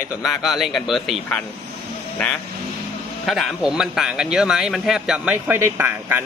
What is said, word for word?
ส่วนมากก็เล่นกันเบอร์สี่พันนะถ้าถามผมมันต่างกันเยอะไหมมันแทบจะไม่ค่อยได้ต่างกัน